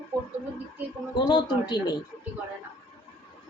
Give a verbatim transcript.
কর্তব্যের দিক থেকে কোনো কোনো ত্রুটি নেই, ত্রুটি করে না।